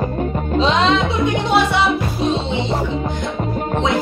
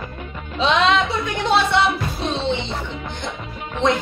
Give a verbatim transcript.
А, только не носом! Ой. Ой.